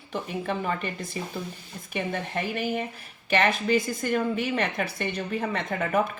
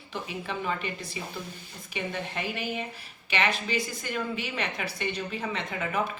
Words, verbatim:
तो income not yet receive तो इसके अंदर है ही नहीं है। कैश बेसिस से जो हम भी मेथड से जो भी हम मेथड अडॉप्ट